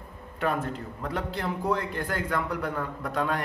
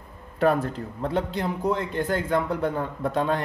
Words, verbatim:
transitive, मतलब कि हमको एक ऐसा एग्जाम्पल बना बताना है